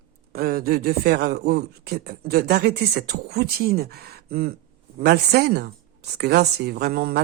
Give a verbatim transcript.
euh, de, de faire, euh, d'arrêter cette routine malsaine, parce que là, c'est vraiment mal.